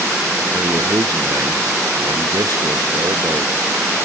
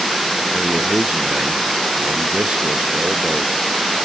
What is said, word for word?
They were his men, and this was their boat.